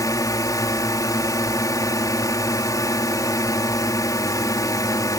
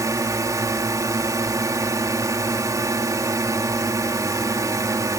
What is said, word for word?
(no speech)